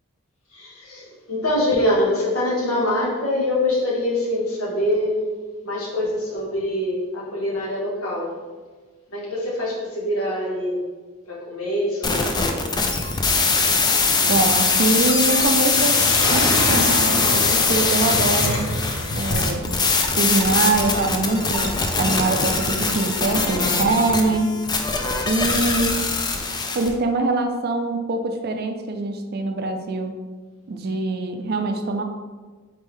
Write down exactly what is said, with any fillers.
Então, Juliana, você está na Dinamarca e eu gostaria sim de saber mais coisas sobre a culinária local. Como é que você faz para se virar aí para comer e sobreviver? Bom, aqui no começo eu adoro cozinhar, eu estava muito animada para fazer esse tempo no nome. E eles têm uma relação um pouco diferente que a gente tem no Brasil, de realmente tomar